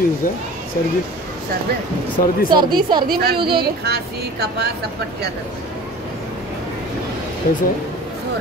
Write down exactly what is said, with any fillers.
Use है सर्दी सर्दी सर्दी सर्दी में यूज होगा, खांसी कपा सब पट जाता है। कैसे